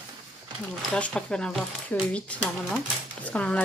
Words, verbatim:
Donc là, je crois qu'il va en avoir que huit normalement. Parce qu'on en a